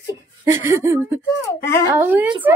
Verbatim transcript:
Oh, it's